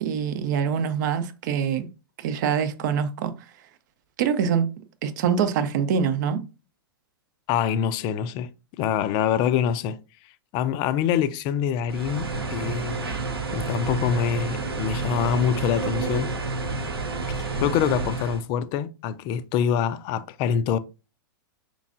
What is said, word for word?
y, y algunos más que, que ya desconozco. Creo que son, son todos argentinos, ¿no? Ay, no sé, no sé. La, la verdad que no sé. A, a mí la elección de Darín eh, tampoco me, me llamaba mucho la atención. Yo creo que apostaron fuerte a que esto iba a pegar en todo.